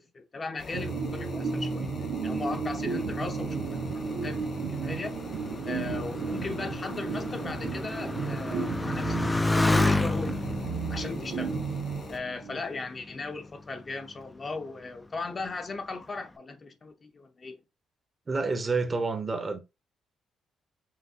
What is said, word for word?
تبع مجالي الموضوع بيبقى اسهل شويه، يعني هم اربع سنين دراسه وشغل فاهم كفايه. آه وممكن بقى تحضر ماستر بعد كده آه مع نفسك عشان تشتغل. آه فلا يعني ناوي الفتره الجايه ان شاء الله، وطبعا بقى هعزمك على الفرح، ولا انت مش ناوي تيجي ولا ايه؟ لا ازاي طبعا لا.